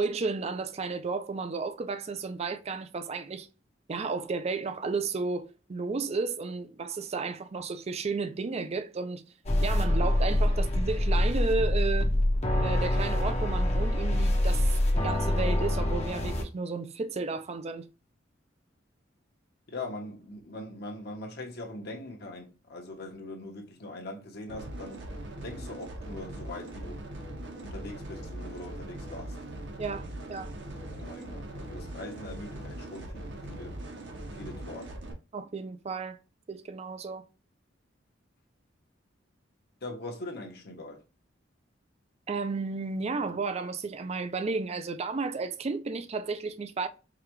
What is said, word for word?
Deutschen an das kleine Dorf, wo man so aufgewachsen ist und weiß gar nicht, was eigentlich ja auf der Welt noch alles so los ist und was es da einfach noch so für schöne Dinge gibt. Und ja, man glaubt einfach, dass diese kleine, äh, äh, der kleine Ort, wo man wohnt, irgendwie das die ganze Welt ist, obwohl wir ja wirklich nur so ein Fitzel davon sind. Ja, man, man, man, man, man schränkt sich auch im Denken ein. Also wenn du nur wirklich nur ein Land gesehen hast, dann denkst du auch nur so weit, wie du unterwegs bist oder unterwegs warst. Ja, ja. Das Reisen ermöglicht eigentlich schon viele, viele Tore. Auf jeden Fall, sehe ich genauso. Ja, wo hast du denn eigentlich schon überall? Ähm, ja, boah, da musste ich einmal überlegen. Also damals als Kind bin ich tatsächlich nicht weit